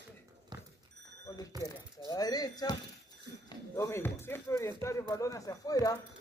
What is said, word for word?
Con la izquierda. A la derecha. Lo mismo. Siempre orientar el balón hacia afuera.